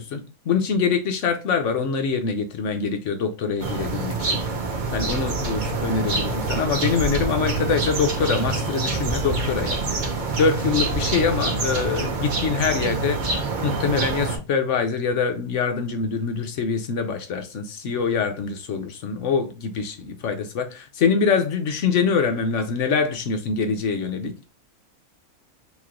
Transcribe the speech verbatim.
Bunun için gerekli şartlar var. Onları yerine getirmen gerekiyor doktoraya girebilmek için. Yani bunu önerebilirim. Ama benim önerim Amerika'daysa doktora, master'ı düşünme, doktora yani. dört yıllık bir şey ama e, gittiğin her yerde muhtemelen ya supervisor ya da yardımcı müdür, müdür seviyesinde başlarsın. C E O yardımcısı olursun. O gibi faydası var. Senin biraz düşünceni öğrenmem lazım. Neler düşünüyorsun geleceğe yönelik?